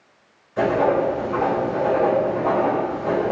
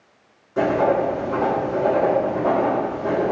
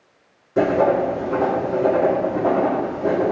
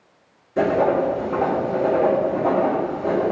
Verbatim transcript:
(no speech)